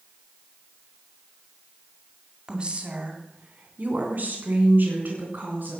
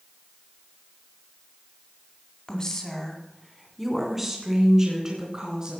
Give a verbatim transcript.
Oh, sir, you are a stranger to the cause of